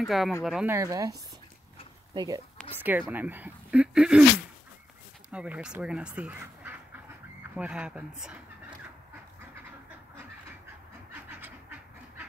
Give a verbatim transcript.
I think I'm a little nervous. They get scared when I'm over here, so we're gonna see what happens.